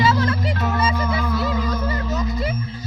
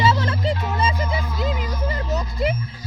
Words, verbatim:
বলকে চলে এসেছে সিউ নিউজের বক্সটি